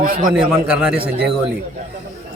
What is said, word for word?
विश्व निर्माण करणारे संजय गवली